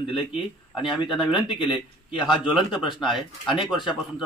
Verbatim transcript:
दिले की आणि आम्ही त्यांना विनंती केली की हा ज्वलंत प्रश्न आहे, अनेक वर्षापासूनचा